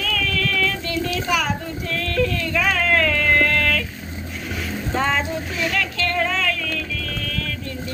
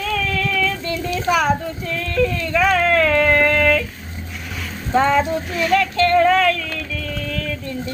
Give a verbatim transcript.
दिंडी साधूची गे साधूची गे खेळायली दिंडी